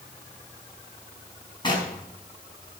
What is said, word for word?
(no speech)